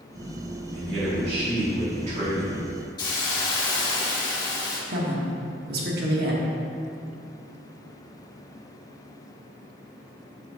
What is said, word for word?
And yet it was she that betrayed him. Come on, whisper Juliet.